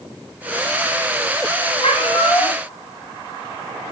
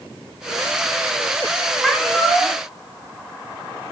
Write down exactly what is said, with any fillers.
(no speech)